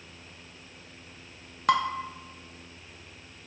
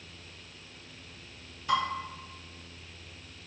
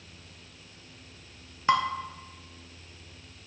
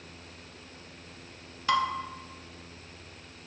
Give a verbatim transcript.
(no speech)